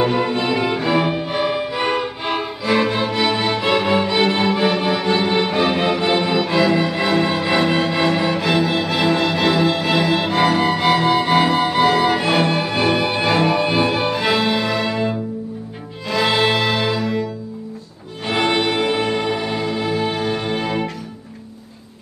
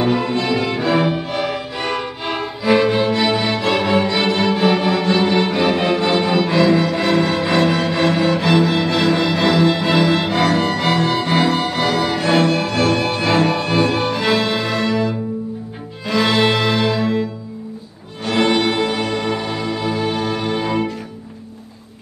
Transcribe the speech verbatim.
(no speech)